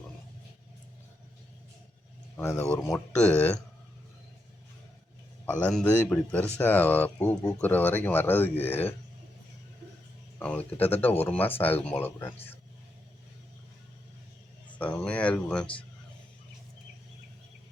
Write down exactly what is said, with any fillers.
அந்த ஒரு மொட்டு வளர்ந்து இப்படி பெருசாக பூ பூக்கிற வரைக்கும் வர்றதுக்கு நம்மளுக்கு கிட்டத்தட்ட ஒரு மாதம் ஆகும் போல் ஃப்ரெண்ட்ஸ். செம்மையாக இருக்குது ஃப்ரெண்ட்ஸ்.